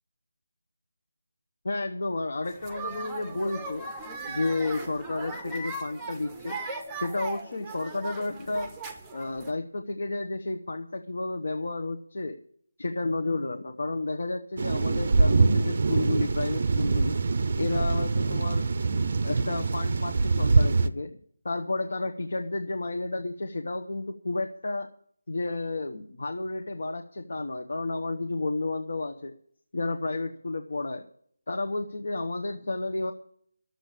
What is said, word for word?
হ্যাঁ একদম। আর আরেকটা কথা তুমি যে বলছো যে সরকারের থেকে যে ফান্ডটা দিচ্ছে, সেটা অবশ্যই সরকারেরও একটা আহ, দায়িত্ব থেকে যায় যে সেই ফান্ডটা কিভাবে ব্যবহার হচ্ছে সেটা নজর রাখা। কারণ দেখা যাচ্ছে যে আমাদের চারপাশে যে স্কুলগুলি, প্রাইভেট স্কুলগুলি, এরা হয়তো তোমার একটা ফান্ড পাচ্ছে সরকারের থেকে, তারপরে তারা টিচারদের যে মাইনেটা দিচ্ছে সেটাও কিন্তু খুব একটা যে ভালো রেটে বাড়াচ্ছে তা নয়। কারণ আমার কিছু বন্ধু বান্ধব আছে যারা প্রাইভেট স্কুলে পড়ায়, তারা বলছে যে আমাদের স্যালারি